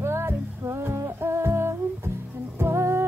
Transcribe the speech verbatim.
running from